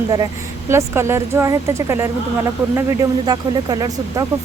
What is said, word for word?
सुंदर आहे. Plus colour जो आहे त्याचे कलर मी तुम्हाला पूर्ण व्हिडिओमध्ये दाखवले. कलरसुद्धा खूप